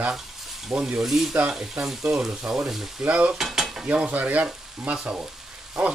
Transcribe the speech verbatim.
La bondiolita, están todos los sabores mezclados y vamos a agregar más sabor.